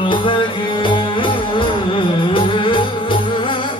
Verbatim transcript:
जिंदगी